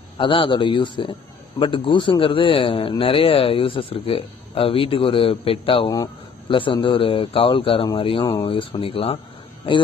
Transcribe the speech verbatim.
அதான் அதோட use. But கூஸுங்கிறது நிறைய யூஸஸ் இருக்குது. வீட்டுக்கு ஒரு பெட்டாகவும் ப்ளஸ் வந்து ஒரு காவல்கார மாதிரியும் யூஸ் பண்ணிக்கலாம்.